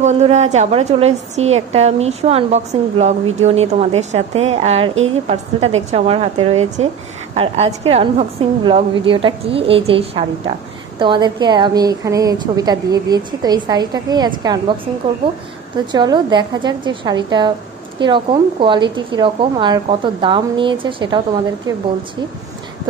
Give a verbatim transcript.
বন্ধুরা আজ আবারও চলে এসেছি একটা মিশো আনবক্সিং ব্লগ ভিডিও নিয়ে তোমাদের সাথে। আর এই যে পার্সেলটা দেখছো আমার হাতে রয়েছে, আর আজকের আনবক্সিং ব্লগ ভিডিওটা কি, এই যে শাড়িটা তোমাদেরকে আমি এখানে ছবিটা দিয়ে দিয়েছি। তো এই শাড়িটাকেই আজকে আনবক্সিং করব। তো চলো দেখা যাক যে শাড়িটা কীরকম, কোয়ালিটি কীরকম আর কত দাম নিয়েছে সেটাও তোমাদেরকে বলছি। তো